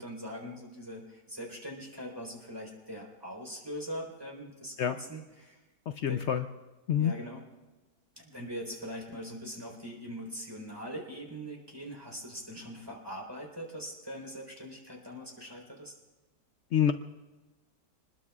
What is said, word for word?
dann sagen, so diese Selbstständigkeit war so vielleicht der Auslöser, ähm, des Ja, Ganzen. auf jeden Wenn Fall. Ja, Mhm. genau. Wenn wir jetzt vielleicht mal so 'n bisschen auf die emotionale Ebene gehen, hast du das denn schon verarbeitet, dass deine Selbstständigkeit damals gescheitert ist? Hm.